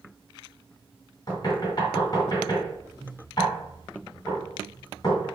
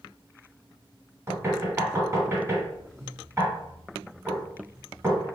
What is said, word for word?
(no speech)